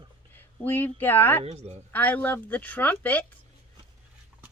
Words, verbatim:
We've got Where is that? I Love the Trumpet.